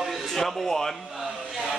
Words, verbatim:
Number one.